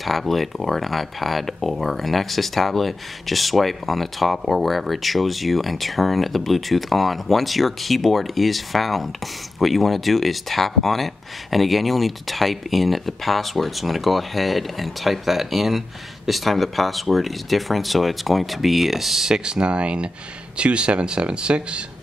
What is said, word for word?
tablet or an iPad or a Nexus tablet, just swipe on the top or wherever it shows you and turn the Bluetooth on. Once your keyboard is found, what you want to do is tap on it, and again you'll need to type in the password. So I'm going to go ahead and type that in. This time the password is different, so it's going to be six nine two seven seven six.